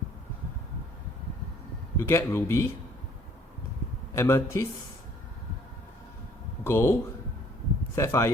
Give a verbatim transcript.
you get ruby, amethyst, gold, sapphire,